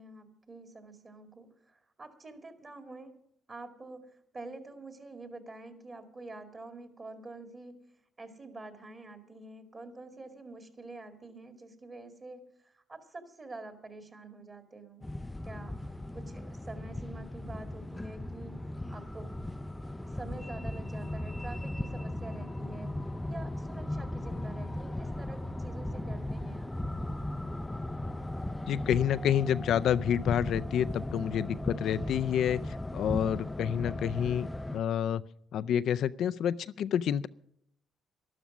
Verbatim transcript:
आपकी समस्याओं को। आप चिंतित ना होएँ, आप पहले तो मुझे ये बताएँ कि आपको यात्राओं में कौन-कौन सी ऐसी बाधाएँ आती हैं, कौन-कौन सी ऐसी मुश्किलें आती हैं जिसकी वजह से आप सबसे ज़्यादा परेशान हो जाते हो? क्या कुछ समय सीमा की बात होती है कि आपको समय ज़्यादा लग जाता है, ट्रैफ़िक की समस्या रहती है या सुरक्षा की चिंता रहती है? किस तरह की चीज़ों से डरते हैं आप? जी, कहीं न कहीं जब ज़्यादा भीड़-भाड़ रहती है तब तो मुझे दिक्कत रहती ही है और कहीं न कहीं अ, आप ये कह सकते हैं सुरक्षा की तो चिंता